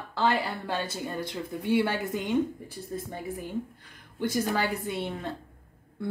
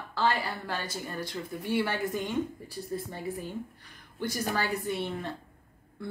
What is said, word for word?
I am managing editor of The View magazine, which is this magazine, which is a magazine